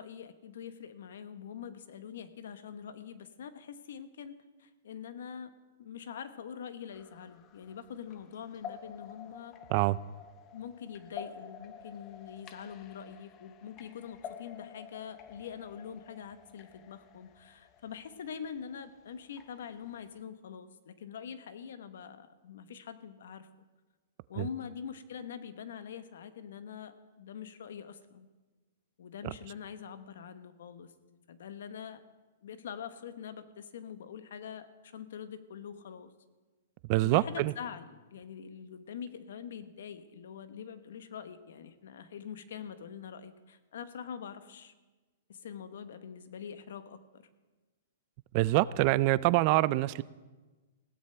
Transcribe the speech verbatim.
رأيي أكيد ويفرق معاهم وهُم بيسألوني أكيد عشان رأيي، بس أنا باحس يمكن إن أنا مش عارفة أقول رأيي لا يزعلوا، يعني باخد الموضوع من باب إن هُم آه. ممكن يتضايقوا، ممكن يزعلوا من رأيي، وممكن يكونوا مبسوطين بحاجة ليه أنا أقول لهم حاجة عكس اللي في دماغهم، فباحس دايمًا إن أنا بامشي تبع اللي هُم عايزينه وخلاص، لكن رأيي الحقيقي أنا ب ما فيش حد بيبقى عارفه، وهُم دي مشكلة إنها بيبان عليَّ ساعات إن أنا ده مش رأيي أصلًا. وده مش اللي أنا عايزة أعبّر عنّه خالص، فده اللي أنا بيطلع بقى في صورة إن أنا بابتسم وباقول حاجة عشان ترضي الكل وخلاص، ودي بالضبط حاجة كده. تزعّل، يعني اللي قدّامي ك كمان بيتضايق، اللي هو ليه ما بتقوليش رأيِك يعني إحنا إيه المشكلة أمّا تقولي لنا رأيِك؟ أنا بصراحة ما باعرفش، باحس الموضوع بيبقى بالنسبة لي إحراج أكتر. بالضبط، لإن طبعًا أقرب الناس